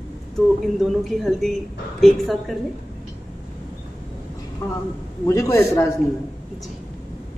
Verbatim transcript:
तो इन दोनों की हल्दी एक साथ कर लें? हाँ, मुझे कोई एतराज़ नहीं है जी।